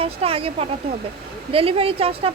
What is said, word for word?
চার্জটা আগে পাঠাতে হবে, ডেলিভারি চার্জটা